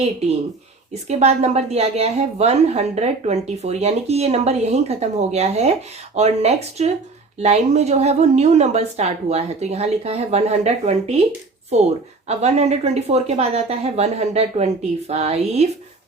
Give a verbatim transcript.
Eighteen. इसके बाद number दिया गया है वन हंड्रेड ट्वेंटी फोर, यानी कि ये नंबर यहीं खत्म हो गया है और नेक्स्ट लाइन में जो है वो न्यू नंबर स्टार्ट हुआ है, तो यहाँ लिखा है वन हंड्रेड ट्वेंटी फोर। अब वन हंड्रेड ट्वेंटी फोर के बाद आता है वन हंड्रेड ट्वेंटी फाइव,